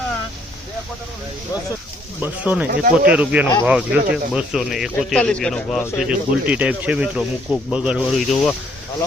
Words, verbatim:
બસો ને એકોતેર રૂપિયાનો ભાવ થયો છે. બસો ને એકોતેર રૂપિયાનો ભાવ છે. જે ગુલટી ટાઈપ છે મિત્રો, મુકોક બગર વાળું જોવા